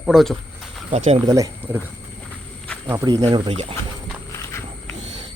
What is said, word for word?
ഇവിടെ വെച്ചോ. പച്ച എടുത്തല്ലേ എടുക്കാം. അപ്പടി ഞാനിവിടെ പിടിക്കാം.